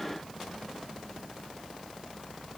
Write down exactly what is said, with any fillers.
(no speech)